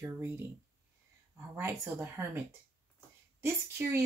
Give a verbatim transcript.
you're reading. All right, so the Hermit. This curious